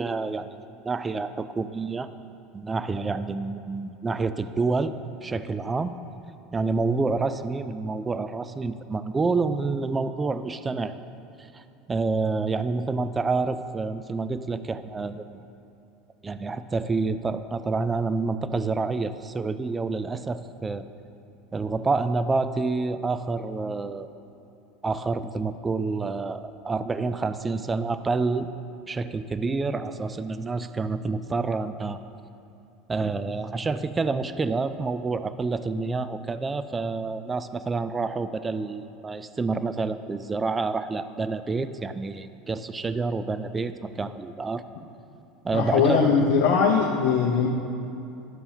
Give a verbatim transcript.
يعني من ناحية حكومية، من ناحية يعني من ناحية الدول بشكل عام، يعني موضوع رسمي من الموضوع الرسمي مثل ما نقول، ومن الموضوع مجتمعي. آه، يعني مثل ما أنت عارف، آه، مثل ما قلت لك إحنا يعني حتى في ط- طبعا أنا من منطقة زراعية في السعودية، وللأسف آه، الغطاء النباتي آخر آه، آخر مثل ما تقول آه، أربعين خمسين سنة قل بشكل كبير، على أساس أن الناس كانت مضطرة أنها آه، عشان في كذا مشكلة في موضوع قلة المياه وكذا، فناس مثلا راحوا بدل ما يستمر مثلا بالزراعة، راح لا بنى بيت، يعني قص الشجر وبنى بيت مكان الأرض. آه، حولها بعدين من زراعي ل-